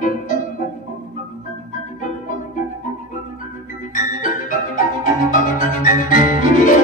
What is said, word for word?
(no speech)